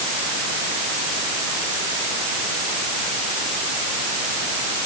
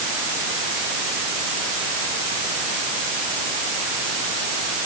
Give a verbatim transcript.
(no speech)